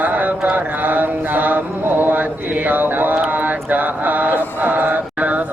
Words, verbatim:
พระรังธัมโมจิตวาจาภะ